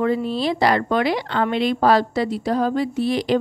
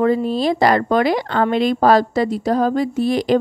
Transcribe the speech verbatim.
করে নিয়ে তারপরে আমের এই পাল্পটা দিতে হবে, দিয়ে